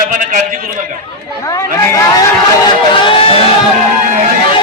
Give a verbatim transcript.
काळजी करू नका. आणि